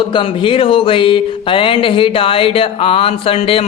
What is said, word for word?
गंभीर हो गई and he died on Sunday